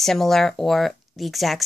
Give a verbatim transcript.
similar or the exact